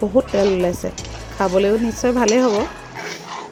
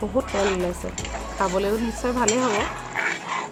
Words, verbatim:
বহুত তেল ওলাইছে, খাবলৈও নিশ্চয় ভালেই হ'ব।